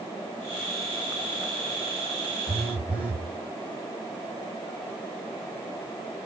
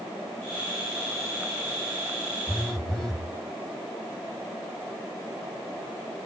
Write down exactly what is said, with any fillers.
(no speech)